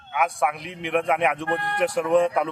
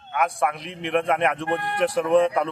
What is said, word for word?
आज सांगली, मिरज आणि आजूबाजूच्या सर्व तालुक्यात